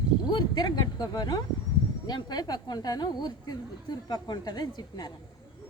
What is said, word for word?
ఊరు తిరగట్టుకోపోను, నేను పై పక్క ఉంటాను, ఊరు తిరు తూరు పక్క ఉంటుంది అని చెప్పినారంట.